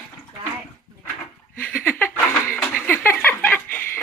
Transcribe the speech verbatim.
ได้